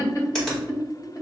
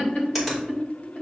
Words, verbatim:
(no speech)